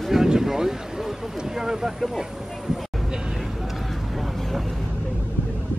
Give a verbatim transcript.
Enterprise. You ever back them up?